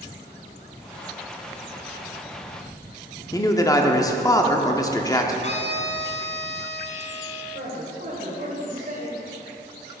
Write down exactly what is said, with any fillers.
He knew that either his father or Mister Jackson